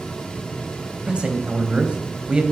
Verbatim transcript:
Passing our Earth, we have